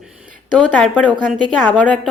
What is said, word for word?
তো তারপরে ওখান থেকে আবারও একটা